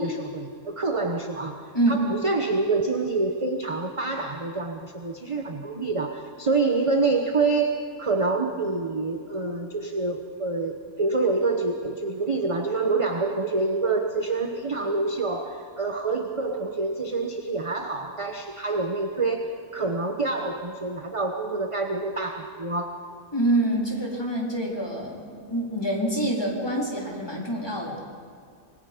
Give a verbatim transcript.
社会，客观的说啊，它不算是一个经济非常发达的这样一个社会，其实是很独立的。所以一个内推可能比呃就是呃，比如说有一个举举一个例子吧，就说有两个同学，一个自身非常优秀，呃和一个同学自身其实也还好，但是他有内推，可能第二个同学拿到工作的概率会大很多。嗯，就是他们这个人际的关系还是蛮重要的。